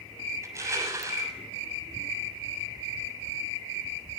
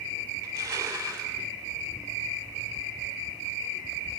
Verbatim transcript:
(no speech)